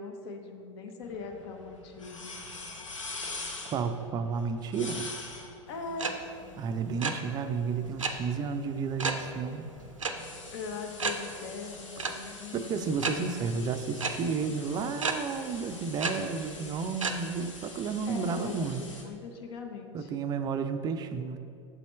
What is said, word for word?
Não sei de, nem se ele é tão antigo. Qual? Qual? A mentira? É. Ah, ele é bem antigo, amiga. Ele tem uns quinze anos de vida já de filme. Eu acho que é. Porque assim, vou ser sincero, eu já assisti ele lá em dois mil e dez, dois mil e nove, só que eu já não lembrava muito. Muito antigamente. Eu tenho a memória de um peixinho.